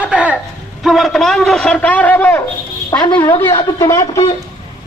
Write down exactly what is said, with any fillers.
है कि वर्तमान जो सरकार है वो माननीय योगी आदित्यनाथ की